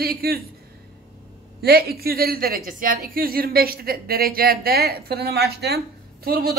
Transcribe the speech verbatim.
iki yüz ile iki yüz elli derecesi, yani iki yüz yirmi beş derecede fırınımı açtım. Turbo